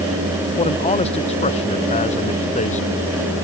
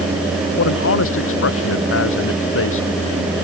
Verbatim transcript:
What an honest expression it has in its face.